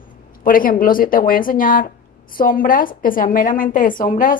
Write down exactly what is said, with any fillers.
Por ejemplo, si te voy a enseñar sombras, que sean meramente de sombras,